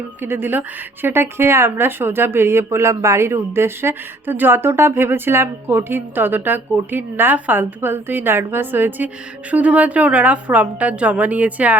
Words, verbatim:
কিনে দিল। সেটা খেয়ে আমরা সোজা বেরিয়ে পড়লাম বাড়ির উদ্দেশ্যে। তো যতটা ভেবেছিলাম কঠিন ততটা কঠিন না, ফালতু ফালতুই নার্ভাস হয়েছি। শুধুমাত্র ওনারা ফর্মটা জমা নিয়েছে